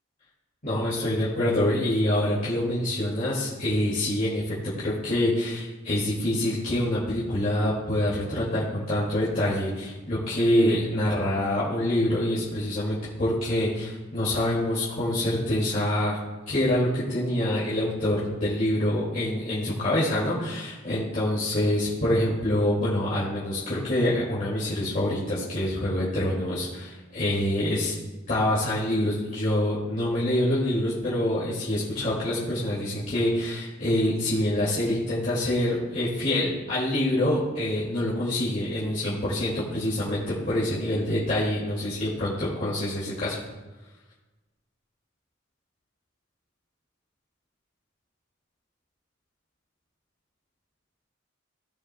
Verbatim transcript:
No, estoy de acuerdo. Y ahora que lo mencionas, eh, sí, en efecto, creo que es difícil que una película pueda retratar con tanto detalle lo que narra un libro y es precisamente porque no sabemos con certeza qué era lo que tenía el autor del libro en, en su cabeza, ¿no? Entonces, por ejemplo, bueno, al menos creo que una de mis series favoritas, que es Juego de Tronos, eh, está basada en libros. Yo no me he leído los libros, pero eh, sí he escuchado que las personas dicen que eh, si bien la serie intenta ser eh, fiel al libro, eh, no lo consigue en un cien por ciento precisamente por ese nivel de detalle. No sé si de pronto conoces ese caso.